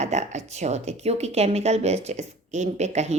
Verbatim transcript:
ज़्यादा अच्छे होते, क्योंकि केमिकल बेस्ड स्किन पे कहीं